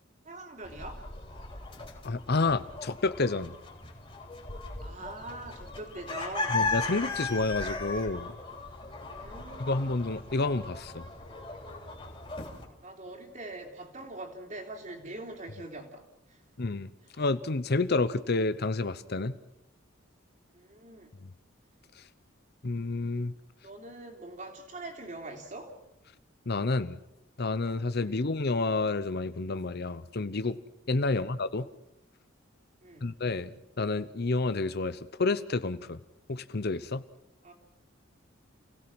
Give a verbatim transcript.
해왕별이요? 아, 아 적벽대전. 아, 전격대전. 어, 내가 삼국지 좋아해가지고 이거 한 번 좀 이거 한 번 봤어. 나도 어릴 때 봤던 것 같은데 사실 내용은 잘 기억이 안 나. 음, 어, 좀 재밌더라고 그때 당시에 봤을 때는. 음, 음, 너는 뭔가 추천해줄 영화 있어? 나는 나는 사실 미국 영화를 좀 많이 본단 말이야. 좀 미국 옛날 영화 나도. 음. 근데 나는 이 영화 되게 좋아했어. 포레스트 검프. 혹시 본 적 있어? 아,